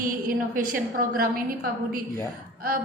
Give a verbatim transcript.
Innovation program ini Pak Budi, ya. uh,